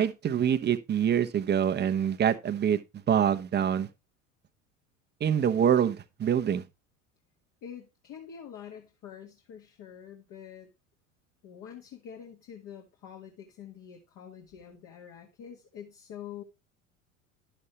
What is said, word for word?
tried to read it years ago and got a bit bogged down in the world building. It can be a lot at first for sure, but once you get into the politics and the ecology of the Iraqis, it's so